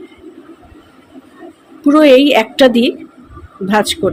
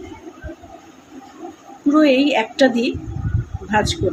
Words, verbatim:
পুরো এই একটা দিক ভাঁজ করে